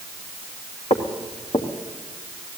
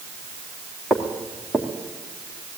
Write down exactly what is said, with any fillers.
(no speech)